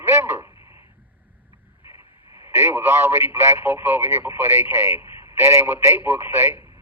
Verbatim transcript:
Remember, there was already black folks over here before they came. That ain't what they books say.